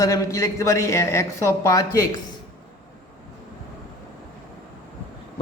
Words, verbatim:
তাহলে আমি কি লিখতে পারি একশো পাঁচ এক্স